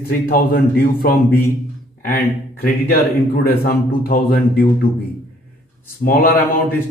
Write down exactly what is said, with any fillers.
three thousand due from B and creditor include a sum two thousand due to B. Smaller amount is